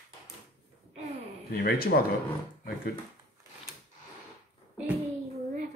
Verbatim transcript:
Can you reach your mother? Oh, good.